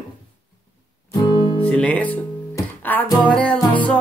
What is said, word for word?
Silêncio. Agora ela só